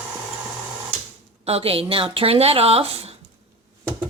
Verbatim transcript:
Okay, now turn that off.